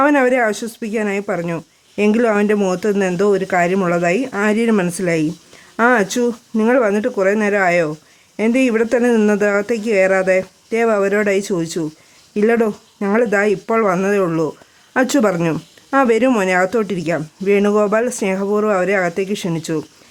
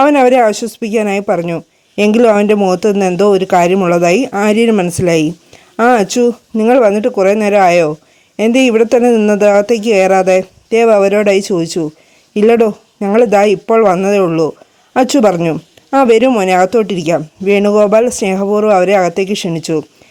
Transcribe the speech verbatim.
അവൻ അവരെ ആശ്വസിപ്പിക്കാനായി പറഞ്ഞു. എങ്കിലും അവൻ്റെ മുഖത്ത് നിന്ന് എന്തോ ഒരു കാര്യമുള്ളതായി ആര്യന് മനസ്സിലായി. ആ അച്ചു, നിങ്ങൾ വന്നിട്ട് കുറേ നേരം ആയോ? എന്തേ ഇവിടെ തന്നെ നിന്നത്, അകത്തേക്ക് കയറാതെ? ദേവ് അവരോടായി ചോദിച്ചു. ഇല്ലടോ, ഞങ്ങളിതാ ഇപ്പോൾ വന്നതേ ഉള്ളൂ, അച്ചു പറഞ്ഞു. ആ വരും മോനെ, അകത്തോട്ടിരിക്കാം. വേണുഗോപാൽ സ്നേഹപൂർവ്വം അവരെ അകത്തേക്ക് ക്ഷണിച്ചു.